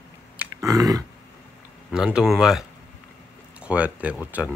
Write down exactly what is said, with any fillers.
なんともうまい。こうやっておっちゃん